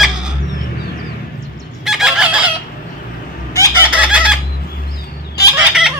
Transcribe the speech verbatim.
(no speech)